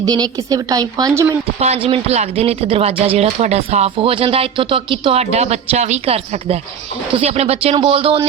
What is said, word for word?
ਦਿਨੇ ਕਿਸੇ ਵੀ ਟਾਈਮ ਪੰਜ ਮਿੰਟ ਪੰਜ ਮਿੰਟ ਲੱਗਦੇ ਨੇ ਤੇ ਦਰਵਾਜ਼ਾ ਜਿਹੜਾ ਤੁਹਾਡਾ ਸਾਫ਼ ਹੋ ਜਾਂਦਾ। ਇੱਥੋਂ ਤੱਕ ਕਿ ਤੁਹਾਡਾ ਬੱਚਾ ਵੀ ਕਰ ਸਕਦਾ। ਤੁਸੀਂ ਆਪਣੇ ਬੱਚੇ ਨੂੰ ਬੋਲ ਦਿਓ